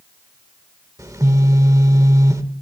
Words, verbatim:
(no speech)